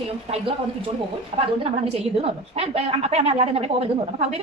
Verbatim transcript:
Tiger വന്ന് പിടിച്ചോണ്ട് പോകും. അപ്പൊ അതുകൊണ്ട് നമ്മൾ അങ്ങനെ ചെയ്യരുതെന്ന് പറഞ്ഞു. അപ്പൊ അമ്മ അറിയാതെ എവിടെ പോകരുതെന്ന് പറഞ്ഞു. അപ്പൊ